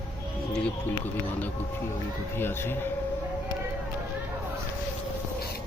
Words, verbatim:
এদিকে ফুলকপি, বাঁধাকপি, ওলকপি আছে।